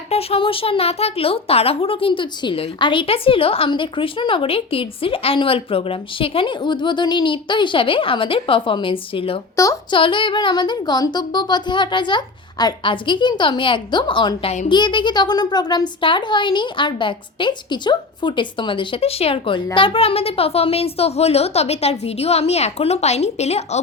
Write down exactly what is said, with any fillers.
একটা সমস্যা না থাকলেও তাড়াহুড়ো কিন্তু ছিলই। আর এটা ছিল আমাদের কৃষ্ণনগরের কিডসের অ্যানুয়াল প্রোগ্রাম, সেখানে উদ্বোধনী নৃত্য হিসাবে আমাদের পারফরমেন্স ছিল। তো চলো এবার আমাদের গন্তব্য পথে হাঁটা যাক। আর আজকে কিন্তু আমি একদম অন টাইম গিয়ে দেখি তখনও প্রোগ্রাম স্টার্ট হয়নি, আর ব্যাক স্টেজ কিছু ফুটেজ তোমাদের সাথে শেয়ার করলাম। তারপর আমাদের পারফরমেন্স তো হলো, তবে তার ভিডিও আমি এখনো পাইনি, পেলে